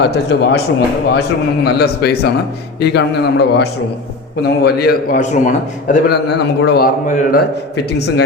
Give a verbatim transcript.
Attached വാഷ്റൂമാണ്. Washroom നമുക്ക് നല്ല space ആണ്. ഈ കാണുന്നത് നമ്മുടെ വാഷ്റൂം. ഇപ്പോൾ നമ്മൾ വലിയ വാഷ്റൂമാണ്. അതേപോലെ തന്നെ നമുക്കിവിടെ വാർമയുടെ ഫിറ്റിങ്സും